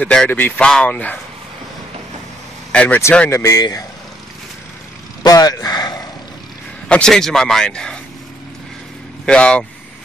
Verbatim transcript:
there to be found and returned to me, but I'm changing my mind. You know,